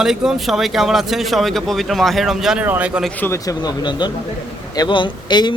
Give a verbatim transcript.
আসসালামাইকুম, সবাই কেমন আছেন? সবাইকে পবিত্র মাহে রমজানের অনেক অনেক শুভেচ্ছা এবং অভিনন্দন। এবং এই